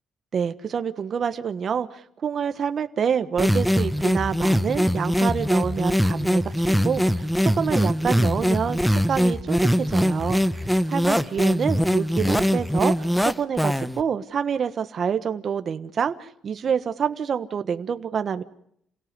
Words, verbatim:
네, 그 점이 궁금하시군요. 콩을 삶을 때 월계수 잎이나 마늘, 양파를 넣으면 잡내가 줄고 소금을 약간 넣으면 식감이 쫄깃해져요. 삶은 뒤에는 물기를 빼서 소분해가지고 삼 일에서 사 일 정도 냉장, 이 주에서 삼 주 정도 냉동 보관하면